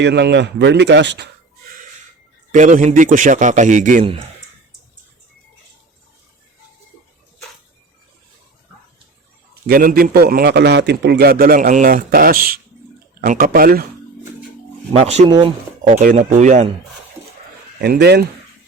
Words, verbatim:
Yun ng uh, vermicast, pero hindi ko siya kakahigin. Ganon din po, mga kalahating pulgada lang ang uh, taas, ang kapal, maximum, okay na po yan. And then